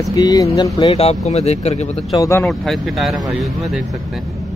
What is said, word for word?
इसकी engine plate आपको मैं देख करके पता चौदह नौ अट्ठाईस के टायर है भाई, इसमें देख सकते हैं।